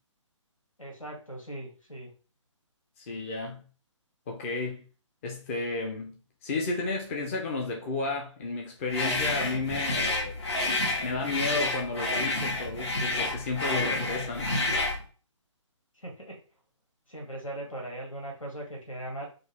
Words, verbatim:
Exacto, sí, sí. Sí, ya. Ok. Este, sí, sí he tenido experiencia con los de Cuba. En mi experiencia a mí me, me da miedo cuando los reviso el producto porque siempre lo regresan. Siempre sale por ahí alguna cosa que queda mal.